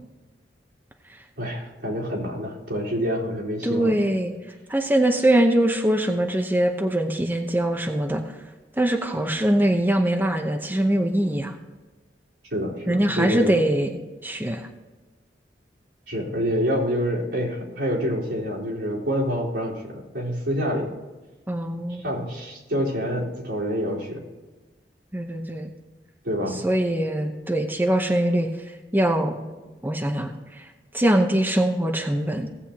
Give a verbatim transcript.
哎呀，感觉很难呐，短时间好像没希望。对，他现在虽然就说什么这些不准提前交什么的，但是考试那个一样没落下，其实没有意义啊，是的，是的，人家还是就是得学。是，而且要不就是，哎，还还有这种现象，就是官方不让学，但是私下里哦，上交钱找人也要学，对对对，对吧？所以对提高生育率要，我想想，降低生活成本。